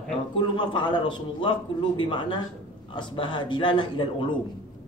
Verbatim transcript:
Kullu ma fa'ala Rasulullah kullu bi makna asbaha dilanah ilal ulum.